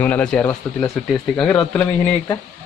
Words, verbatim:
मला चार वाजता तिला सुट्टी असते का ग रात तुला मी हिने एकदा